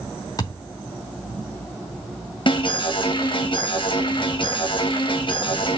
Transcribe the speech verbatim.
(no speech)